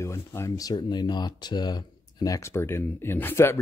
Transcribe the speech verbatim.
And I'm certainly not uh, an expert in, in fabric.